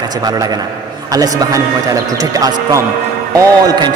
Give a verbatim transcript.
কাছে ভালো লাগে না। আল্লাহ সুবহানাহু ওয়া তাআলা protect us from all kinds